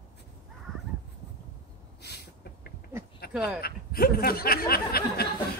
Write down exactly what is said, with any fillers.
Cut.